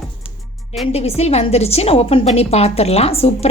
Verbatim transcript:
ரெண்டு விசில் வந்துருச்சு. நான் ஓப்பன் பண்ணி பார்த்துடலாம். சூப்பராக